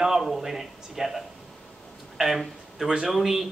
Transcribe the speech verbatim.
are all in it together. Um, there was only